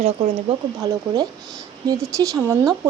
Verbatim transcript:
করে নেব খুব ভালো করে। দিয়ে দিচ্ছি সামান্য